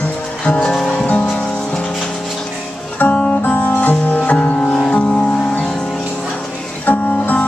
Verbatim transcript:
(no speech)